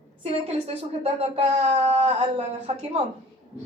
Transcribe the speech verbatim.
Si ven que le estoy sujetando acá al jacquemont.